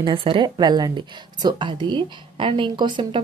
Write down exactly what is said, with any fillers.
అయినా సరే వెళ్ళండి. సో అది అండ్ ఇంకో సిమ్టమ్